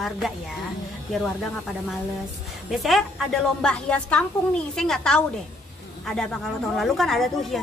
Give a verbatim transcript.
warga ya, hmm. biar warga nggak pada males. Biasanya ada lomba hias kampung nih, saya nggak tahu deh ada apa. Kalau tahun lalu kan ada tuh hias